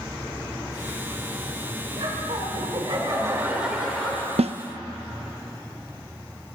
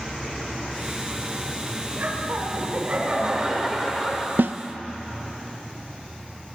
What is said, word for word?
(no speech)